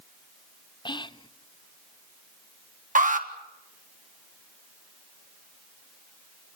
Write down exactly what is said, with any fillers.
in.